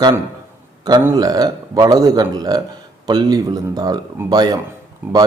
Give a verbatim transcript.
கண், கண்ணில் வலது கண்ணில் பள்ளி விழுந்தால் பயம்.